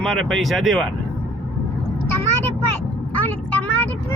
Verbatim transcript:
તમારે પૈસા દેવાના તમારે